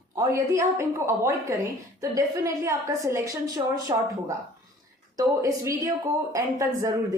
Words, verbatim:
और यदि आप इनको अवॉइड करें तो डेफिनेटली आपका सिलेक्शन श्योर शॉर्ट होगा। तो इस वीडियो को एंड तक जरूर देखें।